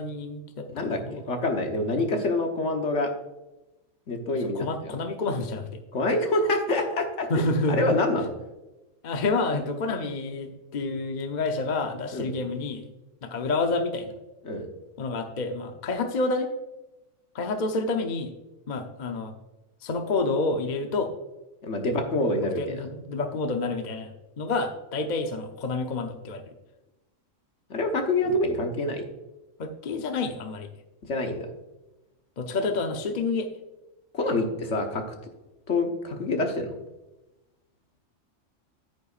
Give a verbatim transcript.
人気だった。なんだっけわかんない。でも何かしらのコマンドがネット意味なんですよ。コナミコマンドじゃなくて。コナミコマンドあれは何なの？あれは、えっと、コナミっていうゲーム会社が出してるゲームに、うん、なんか裏技みたいなものがあって、うん、まあ開発用だね。開発をするために、まあ、あのそのコードを入れると、まあ、デバッグモードになるみたいな。デバッグモードになるみたいなのが、大体そのコナミコマンドって言われる。あれは格ゲーは特に関係ない？格ゲーじゃない、あんまり。じゃないんだ。どっちかというと、あのシューティングゲー。コナミってさ、格闘、格ゲー出してんの？